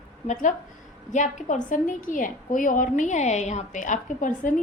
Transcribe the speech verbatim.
मतलब ये आपके पर्सन ने किया है, कोई और नहीं आया है यहाँ पे, आपके पर्सन ही